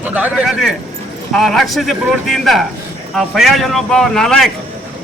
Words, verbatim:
ಆ ರಾಕ್ಷಸ ಪ್ರವೃತ್ತಿಯಿಂದ ಆ ಫಯಾಜ್ ಅನ್ನೊಬ್ಬ ನಾಲಾಯಕ್